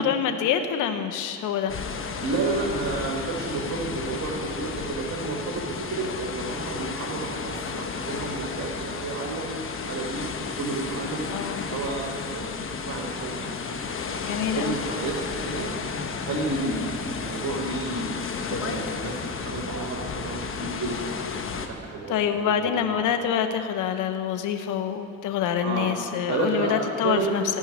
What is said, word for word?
موضوع الماديات والّا مش هو ده؟ لا، لا، أنا ما كانش مرتبط بموضوع الماديات ولا كان مرتبط بفكرة إن أنا أحافظ آه. جميل أوي. هل الموضوع طيب وبعدين لمّا بدأت بقى تاخد على الوظيفة وتاخد على الناس، قُل لي بدأت تطوّر في نَفْسك.